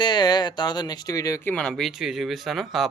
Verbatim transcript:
తర్వాత నెక్స్ట్ వీడియోకి మన బీచ్ చూపిస్తాను.